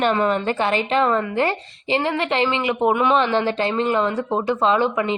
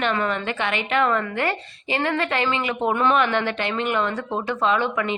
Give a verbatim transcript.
நம்ம வந்து கரெக்டாக வந்து எந்தெந்த டைமிங்கில் போடணுமோ அந்தந்த டைமிங்கில் வந்து போட்டு ஃபாலோ பண்ணி